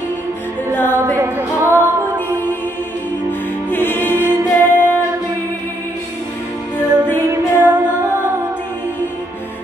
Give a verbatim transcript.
love and harmony in every building melody.